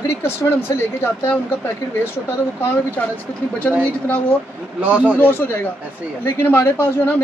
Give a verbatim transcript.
अगर कस्टमर हमसे लेके जाता है, उनका पैकेट वेस्ट होता है तो वो कहाँ भी बेचारा, इसकी इतनी बचत नहीं जितना वो लॉस हो जाएगा। लेकिन हमारे पास जो है ना